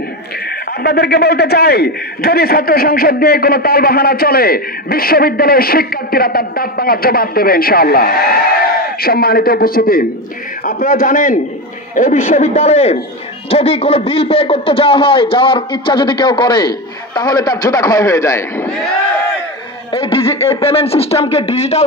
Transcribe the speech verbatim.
আপনাদেরকে বলতে চাই, যদি ছাত্র সংসদ নিয়ে কোনো তালবাহানা চলে, বিশ্ববিদ্যালয়ের শিক্ষার্থীরা তার দাঁত ভাঙার জবাব দেবে ইনশাআল্লাহ। সম্মানিত উপস্থিতি, আপনারা জানেন এই বিশ্ববিদ্যালয়ে যদি কোনো বিল পে করতে যাওয়া হয়, যাওয়ার ইচ্ছা যদি কেউ করে, তাহলে তার জুতা ক্ষয় হয়ে যায়। এই পেমেন্ট সিস্টেমকে ডিজিটাল